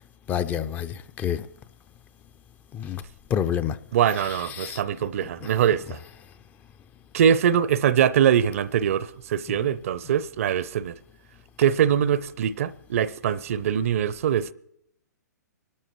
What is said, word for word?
Vaya, vaya, qué problema. Bueno, no, no está muy compleja. Mejor esta. ¿Qué fenómeno? Esta ya te la dije en la anterior sesión, entonces la debes tener. ¿Qué fenómeno explica la expansión del universo después